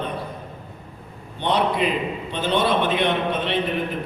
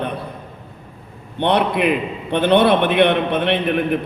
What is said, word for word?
mark பதினோராம் அதிகாரம் பதினைந்திலிருந்து